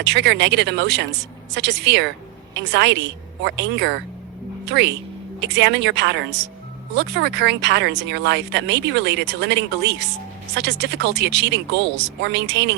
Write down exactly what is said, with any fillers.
trigger negative emotions, such as fear, anxiety, or anger. three. Examine your patterns. Look for recurring patterns in your life that may be related to limiting beliefs, such as difficulty achieving goals or maintaining